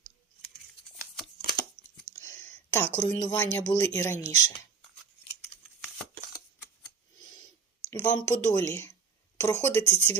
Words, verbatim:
Так, руйнування були і раніше. Вам по долі проходити ці